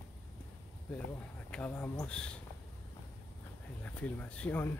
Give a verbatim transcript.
pero acabamos en la filmación